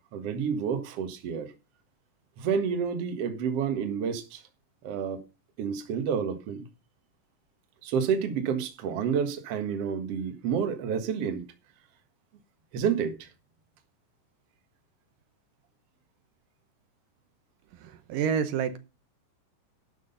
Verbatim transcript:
ready workforce here. When you know the everyone invests uh, in skill development, society becomes stronger and you know the more resilient, isn't it? Yes, like